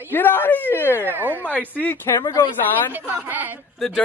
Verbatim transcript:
Get out of here! Oh my, see, camera goes on. The dirt